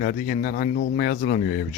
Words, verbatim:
yeniden anne olmaya hazırlanıyor evci.